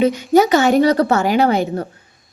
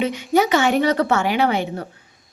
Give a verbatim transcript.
ഞാൻ കാര്യങ്ങളൊക്കെ പറയണമായിരുന്നു.